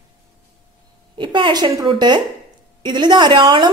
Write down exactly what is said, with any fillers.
ഈ passion fruit ഇതിൽ ധാരാളം